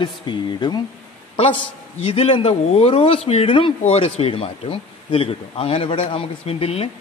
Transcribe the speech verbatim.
സ്പീഡും പ്ലസ് ഇതിലെന്താ ഓരോ സ്പീഡിനും ഓരോ സ്പീഡ് മാറ്റവും ഇതിൽ കിട്ടും. അങ്ങനെ ഇവിടെ നമുക്ക് സ്പിൻഡിലിന്